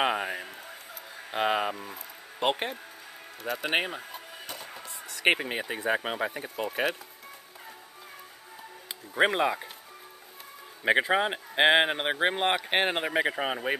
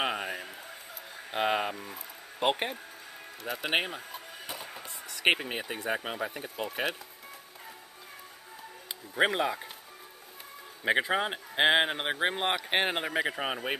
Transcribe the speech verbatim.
Um, Bulkhead? Is that the name? It's escaping me at the exact moment, but I think it's Bulkhead. Grimlock. Megatron, and another Grimlock, and another Megatron way back.